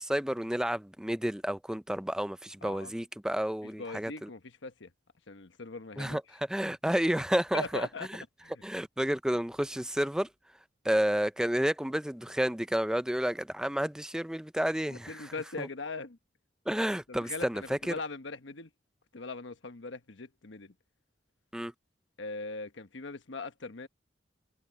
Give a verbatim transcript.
سايبر ونلعب ميدل او كونتر بقى، ومفيش اه، بوازيك بقى مفيش والحاجات بوازيك ال... ومفيش فاسية عشان السيرفر ما يهنكش. ايوه. فاكر كنا بنخش السيرفر، آه كان هي قنبلة الدخان دي، كانوا بيقعدوا يقولوا يا جدعان ما حدش يرمي البتاعة دي. فين الفاسية يا جدعان؟ طب طب تخيل، استنى، انا كنت فاكر. بلعب امبارح ميدل، كنت بلعب انا واصحابي امبارح في جيت ميدل. مم. آه كان في ماب اسمها افتر مان.